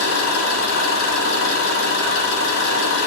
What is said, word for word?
(no speech)